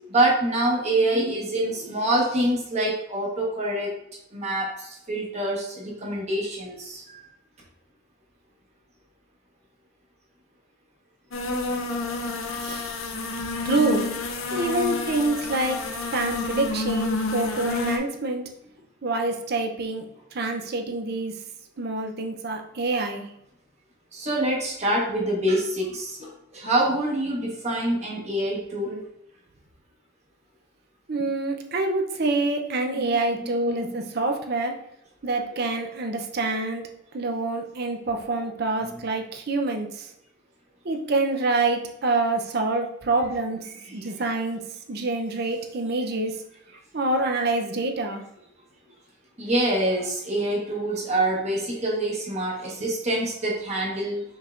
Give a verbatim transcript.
But now A I is in small things like autocorrect, maps, filters, recommendations. True. Even things like spam prediction, photo enhancement, voice typing, translating these small things are A I. So let's start with the basics. How would you define an A I tool? Hmm, I would say an A I tool is a software that can understand, learn, and perform tasks like humans. It can write, uh, solve problems, designs, generate images, or analyze data. Yes, A I tools are basically smart assistants that handle